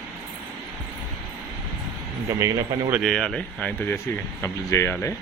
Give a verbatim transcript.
ఇంకా మిగిలిన పని కూడా చేయాలి, ఆయనతో చేసి కంప్లీట్ చేయాలి.